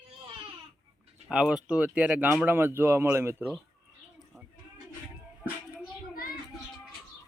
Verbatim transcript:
આ વસ્તુ અત્યારે ગામડામાં જ જોવા મળે મિત્રો.